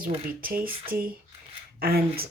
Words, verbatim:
will be tasty, and